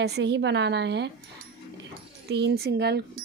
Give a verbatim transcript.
ऐसे ही बनाना है। तीन सिंगल